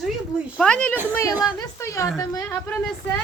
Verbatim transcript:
Пані Людмила не стоятиме, а принесе